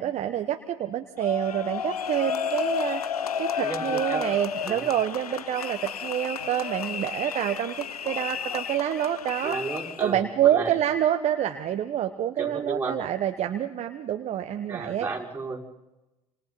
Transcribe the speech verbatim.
Có thể là gắp cái bột bánh xèo, rồi bạn gắp thêm cái, a, cái thịt Nhân thịt heo heo. này đúng rồi, nhân bên trong là thịt heo, tôm bạn để vào trong cái cái đó trong cái lá lốt đó, Lá lốt, rồi ờ, bạn hoặc cuốn cái là lá lốt đó lại đúng rồi, cuốn cái chấm lá nước nước lốt đó mắm à? lại và chậm nước mắm, đúng rồi, ăn như À, vậy và ấy. ăn thôi.